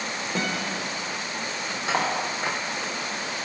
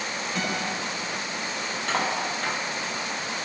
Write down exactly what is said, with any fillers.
(no speech)